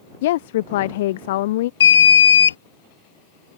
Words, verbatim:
Yes, replied Haig solemnly.